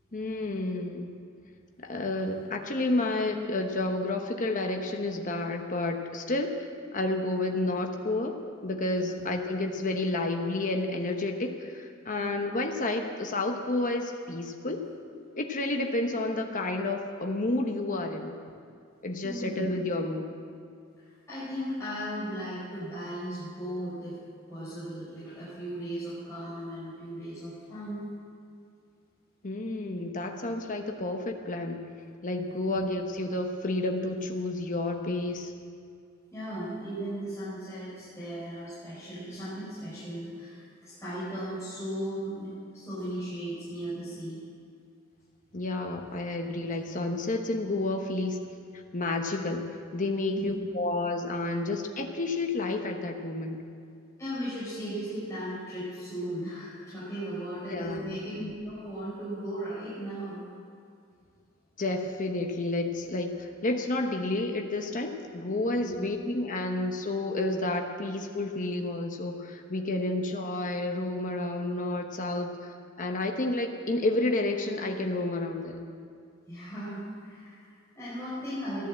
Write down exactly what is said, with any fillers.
Hmm. Uh, actually, my uh, geographical direction is bad, but still, I will go with North Goa because I think it's very lively and energetic. And while South South Goa is peaceful, it really depends on the kind of uh, mood you are in. It just settle Hmm. with your mood. I think I would like to balance both if possible, like a few days of calm and a few days of fun. Hmm, that sounds like the perfect plan. Like Goa gives you the freedom to choose your pace. Yeah, even the sunsets there are special, something special. The sky turns so so many shades near the sea. Yeah, I agree. Like sunsets in Goa feels magical. They make you pause and just appreciate life at that moment. Yeah, we should seriously plan a trip soon. Talking about it is Yeah, making me so want to go right now. definitely. Let's like let's not delay it this time. Goa is waiting and so is that peaceful feeling also. We can enjoy, roam around north, south, and I think like in every direction I can roam around there. Yeah. And one thing I